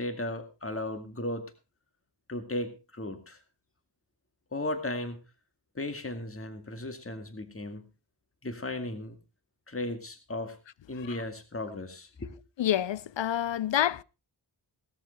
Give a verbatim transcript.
data allowed growth to take root. Over time, patience and persistence became defining traits of India's progress. Yes, uh, that